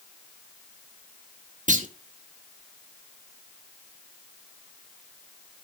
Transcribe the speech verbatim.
(no speech)